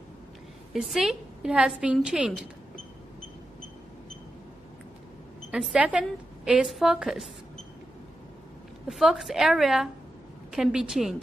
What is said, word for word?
You see, it has been changed. And second is focus. The focus area can be changed.